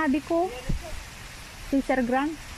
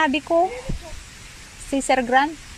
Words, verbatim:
Sabi ko, si Sir Grant.